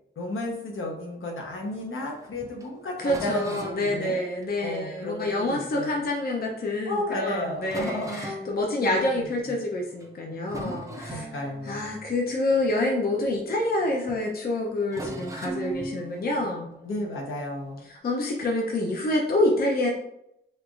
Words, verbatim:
로맨스적인 건 아니나 그래도 뭔가 달달한 그렇죠. 네네 네. 어, 뭔가 영화 속 한 장면 같은 어, 그런 네. 또 멋진 야경이 펼쳐지고 있으니까요. 아, 그 두 여행 모두 이탈리아에서의 추억을 지금 가지고 계시는군요. 네, 맞아요. 어 혹시 그러면 그 이후에 또 이탈리아